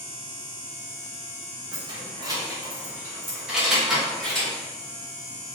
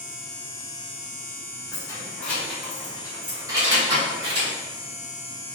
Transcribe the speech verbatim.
(no speech)